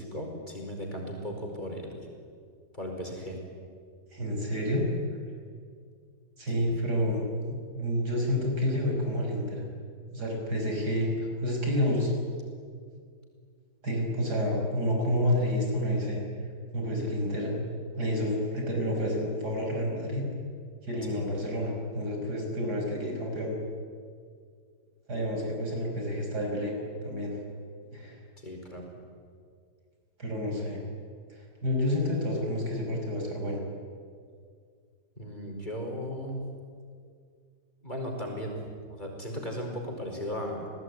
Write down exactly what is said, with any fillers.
Sí, me decanto un poco por el, por el P S G. ¿En serio? Sí, pero mm, yo siento que le voy como al Inter. O sea, el P S G, o sea, es que digamos, de- o sea, uno como madridista, uno dice, no, pues el Inter le hizo, le terminó fue haciendo un favor al Real Madrid y eliminó al Sí, Barcelona. Entonces, pues, de una vez que quede campeón. Además que pues en el P S G está Dembélé también, sí, claro. pero no sé. No, yo siento de todas formas que ese partido va a estar bueno. Mm, Yo, bueno, también, o sea, siento que hace un poco parecido a,